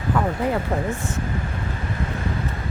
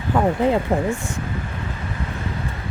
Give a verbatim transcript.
Havlu yaparız.